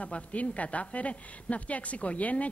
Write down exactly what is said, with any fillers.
Από αυτήν κατάφερε να φτιάξει οικογένεια